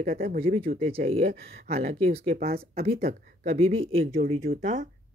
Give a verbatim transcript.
कहता है मुझे भी जूते चाहिए, हालांकि उसके पास अभी तक कभी भी एक जोड़ी जूता